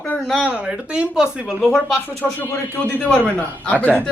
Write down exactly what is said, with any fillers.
আপনার না না এটা তো ইম্পসিবল, লোহার পাঁচশো ছশো করে কেউ দিতে পারবে না। আপনি